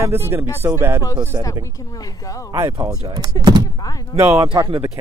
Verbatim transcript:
This is going to be so bad in post-editing. We can really go. I apologize. You're fine. No, I'm talking to the camera.